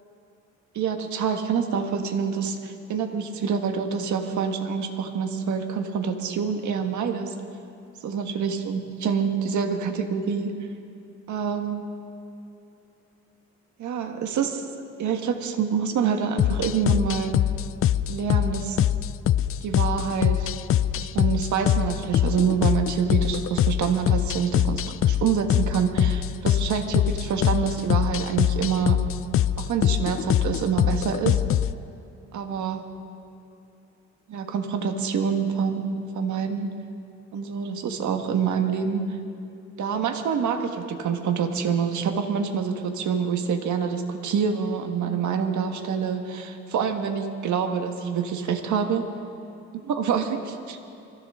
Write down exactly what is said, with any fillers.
Ja, total. Ich kann das nachvollziehen und das erinnert mich jetzt wieder, weil du das ja auch vorhin schon angesprochen hast, dass du halt Konfrontation eher meidest. Das ist natürlich so 'n bisschen dieselbe Kategorie. Ähm, ja, es ist ja, ich glaube, das muss man halt dann einfach irgendwann mal lernen, dass die Wahrheit ich meine, das weiß man natürlich, also nur weil man theoretisch etwas verstanden hat, heißt es ja nicht, dass man's praktisch umsetzen kann. Du hast wahrscheinlich theoretisch verstanden, dass die Wahrheit eigentlich immer, auch wenn sie schmerzhaft ist, immer besser ist. Aber ja, Konfrontation ver vermeiden und so, das ist auch in meinem Leben da. Manchmal mag ich auch die Konfrontation und ich habe auch manchmal Situationen, wo ich sehr gerne diskutiere und meine Meinung darstelle, vor allem, wenn ich glaube, dass ich wirklich recht habe. Aber